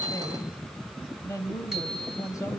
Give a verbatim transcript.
Okay. Then we will, once all